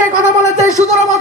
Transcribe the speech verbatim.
কথা বলেছে সুতরাং